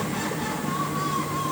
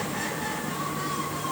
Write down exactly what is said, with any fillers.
(no speech)